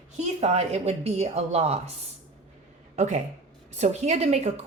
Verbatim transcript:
he thought it would be a loss. Okay, so he had to make a